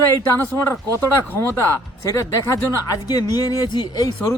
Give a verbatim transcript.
এই ট্রান্সফরমারটার কতটা ক্ষমতা সেটা দেখার জন্য আজকে নিয়ে নিয়েছি এই সরু